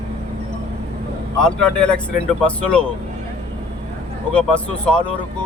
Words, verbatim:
ultra deluxe రెండు బస్సులు, ఒక బస్సు సాలూరుకు